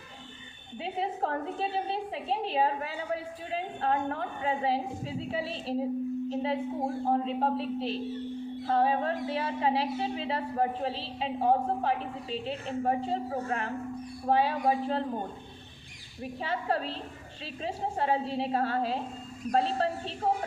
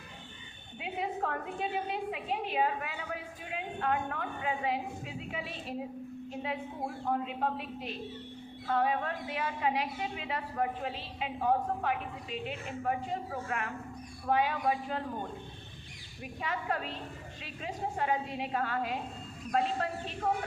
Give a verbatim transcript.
This is consecutively second year when our students are not present physically in, in the school on Republic Day. However, they are connected with us virtually and also participated in virtual programs via virtual mode. विख्यात कवि श्री कृष्ण सरल जी ने कहा है, बलिपंथी को